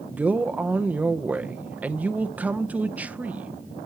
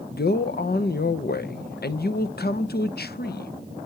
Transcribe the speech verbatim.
Go on your way, and you will come to a tree.